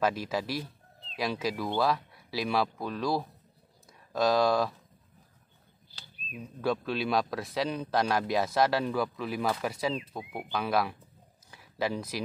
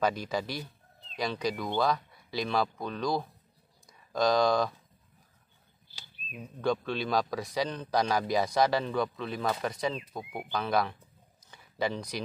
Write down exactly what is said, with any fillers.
padi tadi. Yang kedua lima puluh eh, dua puluh lima persen tanah biasa dan dua puluh lima persen pupuk panggang. Dan sini